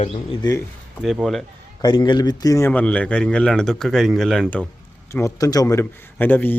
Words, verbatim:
ഇത് ഇതേപോലെ കരിങ്കല്ല് ഭിത്തി ഞാൻ പറഞ്ഞില്ലേ, കരിങ്കല്ലാണ്. ഇതൊക്കെ കരിങ്കല്ലാണ് കേട്ടോ. മൊത്തം ചുമരും അതിൻ്റെ വീ